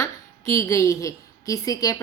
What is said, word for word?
की गई है। किसी के